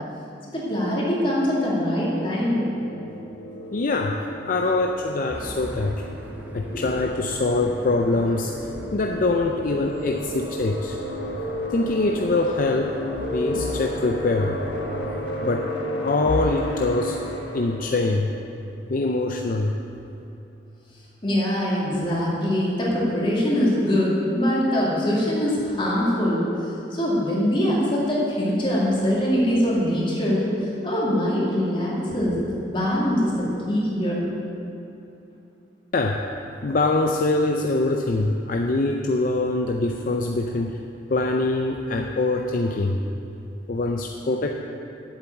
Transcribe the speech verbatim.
So the clarity comes at the right time. Yeah, I relate to that so that I try to solve problems that don't even exist yet, thinking it will help me stay prepared. But all it does in drain me emotionally. Yeah, exactly. The preparation is good, but the obsession is harmful. So, when we accept that future uncertainties are natural, our mind relaxes. Balance is the key here. Yeah, balance really is everything. I need to learn the difference between planning and overthinking. One's protect